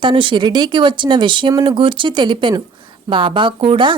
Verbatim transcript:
తను షిరిడీకి వచ్చిన విషయమును గూర్చి తెలిపెను. బాబా కూడా